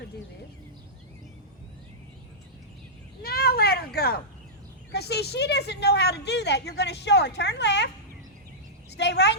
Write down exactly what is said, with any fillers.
Do this. Now let her go. Because see, she doesn't know how to do that. You're going to show her. Turn left. Stay right